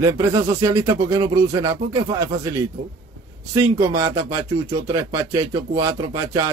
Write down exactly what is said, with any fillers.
La empresa socialista, ¿por qué no produce nada? Porque es facilito. Cinco matas para Chucho, tres para Checho, cuatro para Chacho.